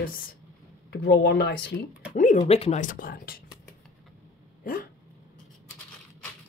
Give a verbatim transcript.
to grow on nicely. I don't even recognize the plant. Yeah.